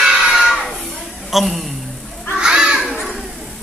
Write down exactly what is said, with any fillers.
Um.